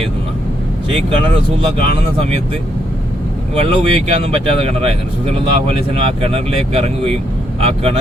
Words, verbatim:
പക്ഷേ ഈ കിണർ റസൂലുള്ളാഹി കാണുന്ന സമയത്ത് വെള്ളം ഉപയോഗിക്കാനൊന്നും പറ്റാത്ത കിണറായിരുന്നു. റസൂൽ സല്ലല്ലാഹു അലൈഹി വസല്ലം ആ കിണറിലേക്ക് ഇറങ്ങുകയും ആ കിണർ